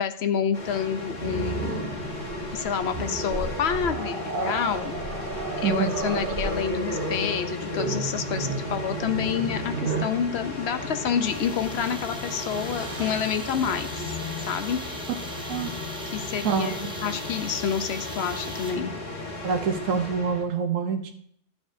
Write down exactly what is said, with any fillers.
estivesse montando um, sei lá, uma pessoa quase legal, eu adicionaria, além do respeito, de todas essas coisas que tu falou, também a questão da, da atração, de encontrar naquela pessoa um elemento a mais, sabe? Que seria, ah. acho que isso, não sei se tu acha também. A questão do amor romântico.